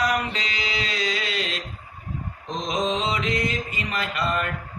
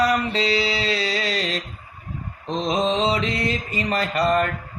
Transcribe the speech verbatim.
someday. Oh, deep in my heart,